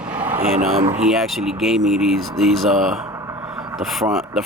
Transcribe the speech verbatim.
and um, he actually gave me these these uh the front the